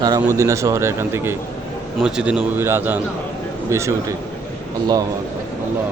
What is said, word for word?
সারা Medina শহরে এখান থেকে মসজিদে নববীর আজান বেশি ওঠে। আল্লাহু আকবার, আল্লাহ।